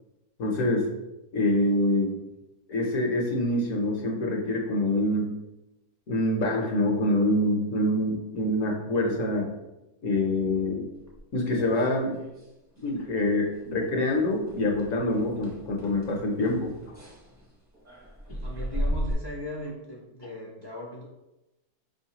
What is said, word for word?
Entonces, eh, ese, ese inicio, ¿no? Siempre requiere como un, un back, ¿no? Como un, un- una fuerza, eh, pues que se va eh, recreando y agotando, ¿no? Con- Conforme pasa el tiempo. También, digamos, esa idea de, de, de ya volviendo